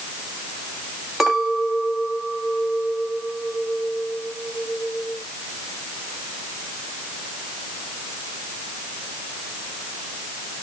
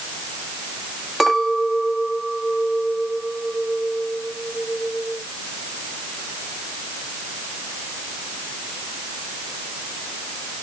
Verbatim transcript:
(no speech)